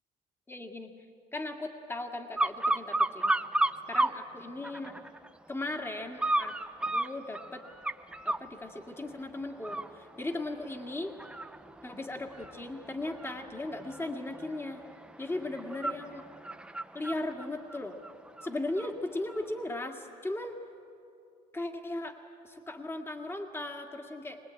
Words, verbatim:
Gini gini, kan aku tahu kan Kakak itu pecinta kucing. Sekarang aku ini kemarin aku dapat apa dikasih kucing sama temenku. Jadi temenku ini habis adop kucing, ternyata dia nggak bisa jinakinnya. Jadi bener-bener yang liar banget tuh loh. Sebenarnya kucingnya kucing ras, cuman kayak suka meronta-ngeronta terus yang kayak